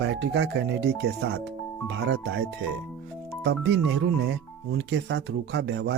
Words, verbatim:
Patricia Kennedy के साथ भारत आए थे, तब भी नेहरू ने उनके साथ रूखा व्यवहार